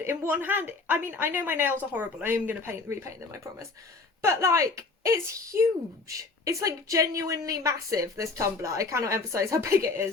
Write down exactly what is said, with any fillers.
In one hand, I mean, I know my nails are horrible. I am going to paint, repaint them, I promise. But, like, it's huge. It's, like, genuinely massive, this tumbler. I cannot emphasise how big it is.